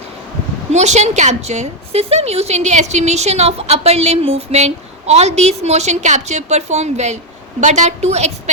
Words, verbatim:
Motion capture. System used in the estimation of upper limb movement. All these motion capture perform well but are too expensive